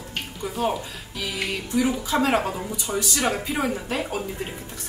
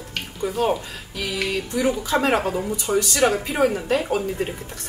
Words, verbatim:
그래서 이 브이로그 카메라가 너무 절실하게 필요했는데 언니들이 이렇게 딱